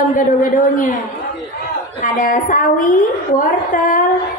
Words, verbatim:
Gedung-gedungnya ada sawi, wortel,